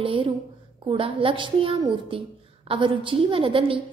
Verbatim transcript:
ಮಹಿಳೆಯರು ಕೂಡ ಲಕ್ಷ್ಮಿಯ ಮೂರ್ತಿ. ಅವರು ಜೀವನದಲ್ಲಿ